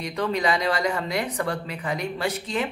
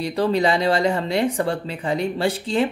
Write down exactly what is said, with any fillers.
ये तो मिलाने वाले हमने सबक में खाली मश्क किए।